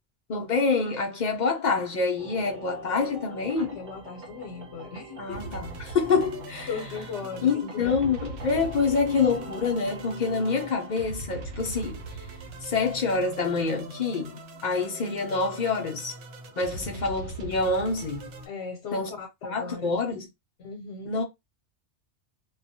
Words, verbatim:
Tô bem, aqui é boa tarde. Aí é boa tarde Aqui também? é boa tarde também agora. Ah, tá. Tô por fora, assim, Então, também. é, pois é que loucura, né? Porque na minha cabeça, tipo assim, sete horas da manhã aqui, aí seria nove horas. Mas você falou que seria onze. É, são Então, são quatro quatro agora. horas? Uhum. Não.